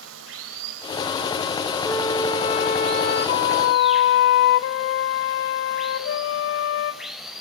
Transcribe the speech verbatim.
(no speech)